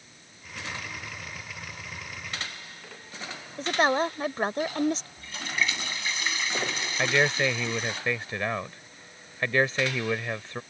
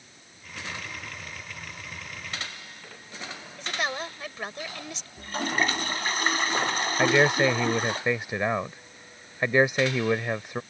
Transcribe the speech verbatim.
Isabella, my brother, and Miss... I dare say he would have faced it out. I dare say he would have thrown...